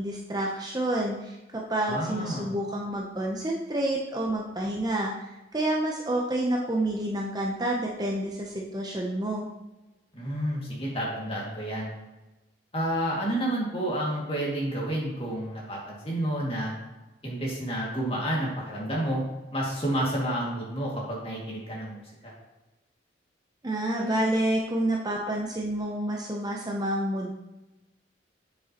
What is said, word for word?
distraction kapag sinusubukang mag-concentrate o magpahinga. Kaya mas okay na pumili ng kanta depende sa sitwasyon mo. Hmm, sige, tatandaan ko 'yan. Ah, ano naman po ang puwedeng gawin kung napapansin mo na imbes na gumaan ang pakiramdam mo, mas sumasama ang mood mo kapag nakikinig ka ng musika? Ah, bale kung napapansin mong mas sumasama ang mood